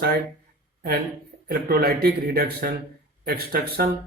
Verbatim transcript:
peroxide and electrolytic reduction, extraction